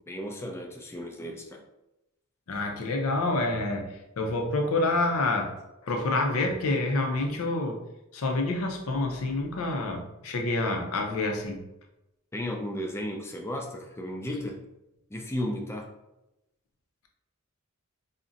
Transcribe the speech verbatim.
Bem emocionante os filmes deles, cara. Ah, que legal. É, eu vou procurar procurar ver, porque realmente eu só vi de raspão, assim, nunca cheguei a, a ver assim. Tem algum desenho que você gosta, que eu indica? De filme, tá?